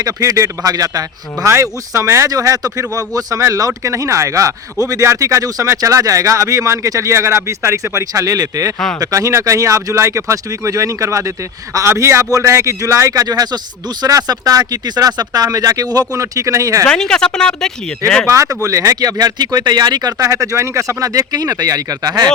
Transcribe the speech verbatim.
का फिर डेट भाग जाता है। भाई उस समय जो है तो फिर वो, वो समय लौट के नहीं ना आएगा, वो विद्यार्थी का जो उस समय चला जाएगा। अभी मान के चलिए अगर आप बीस तारीख से परीक्षा ले लेते हाँ। तो कहीं ना कहीं आप जुलाई के फर्स्ट वीक में ज्वाइनिंग करवा देते। अभी आप बोल रहे हैं कि जुलाई का जो है सो दूसरा सप्ताह की तीसरा सप्ताह में जाके वो कोनो ठीक नहीं है। ज्वाइनिंग का सपना आप देख लिए थे? एक बात बोले हैं कि अभ्यर्थी कोई तैयारी करता है तो ज्वाइनिंग का सपना देख के ही ना तैयारी करता है।